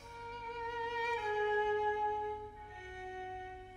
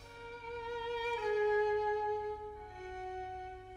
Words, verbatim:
(no speech)